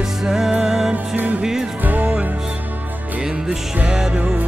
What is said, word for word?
Listen to his voice in the shadow.